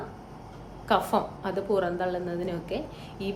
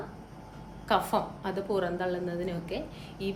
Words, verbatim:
കഫം അത് പുറന്തള്ളുന്നതിനൊക്കെ ഈ